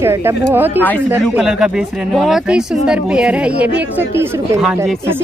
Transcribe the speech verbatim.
Shirt है, बहुत ही सुंदर ब्लू कलर का बेस रहने वाला है, बहुत ही सुंदर पेयर है। ये भी एक सौ तीस रूपए। हाँ जी,